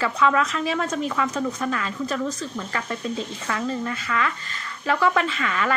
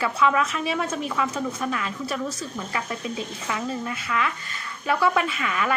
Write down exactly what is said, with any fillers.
กับความรักครั้งนี้มันจะมีความสนุกสนานคุณจะรู้สึกเหมือนกลับไปเป็นเด็กอีกครั้งหนึ่งนะคะแล้วก็ปัญหาอะไร